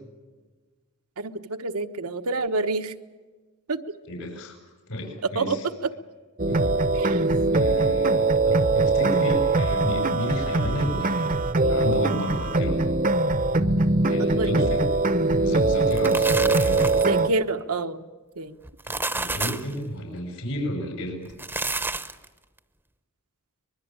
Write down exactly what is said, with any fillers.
انا كنت فاكره زيك كده، هو طلع المريخ. ايه ده؟ طيب ماشي. طب تفتكري مين مين الحيوان اللي عنده اكبر ذاكرة؟ يعني اكبر ايه؟ دولفين. ذا- ذاكرة ذاكره، اه اوكي. الدولفين ولا الفيل ولا القرد؟